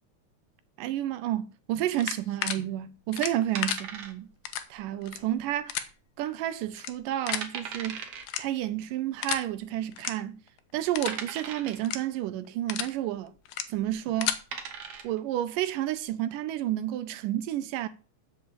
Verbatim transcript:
I U 吗？哦，我非常喜欢 I U 啊，我非常非常喜欢他。我从他刚开始出道，就是他演《Dream High》我就开始看，但是我不是他每张专辑我都听了，但是我怎么说，我我非常的喜欢他那种能够沉浸下